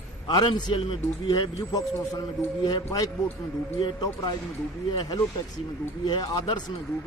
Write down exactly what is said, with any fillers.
आरएमसीएल में डूबी है, ब्लू फॉक्स मोशन में डूबी है, पाइक बोट में डूबी है, टॉप राइड में डूबी है, हेलो टैक्सी में डूबी है, आदर्श में डूबी